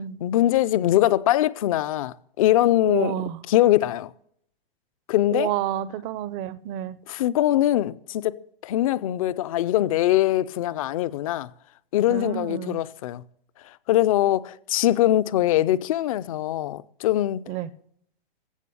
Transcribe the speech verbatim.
문제집 누가 더 빨리 푸나 이런 와. 기억이 나요. 근데 와, 대단하세요. 네. 국어는 진짜 백날 공부해도 아 이건 내 분야가 아니구나 이런 생각이 음, 들었어요. 그래서 지금 저희 애들 키우면서 좀 네.